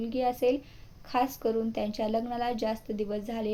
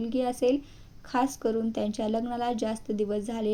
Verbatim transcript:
मुलगी असेल, खास करून त्यांच्या लग्नाला जास्त दिवस झाले